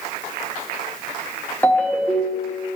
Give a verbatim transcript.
(no speech)